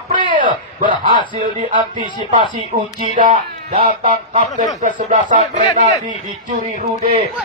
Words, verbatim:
April berhasil diantisipasi Uchida. Datang kapten kesebelasan Renaldi dicuri Rude.